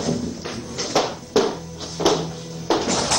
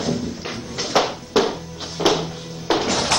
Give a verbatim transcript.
(no speech)